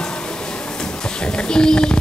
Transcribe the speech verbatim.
Y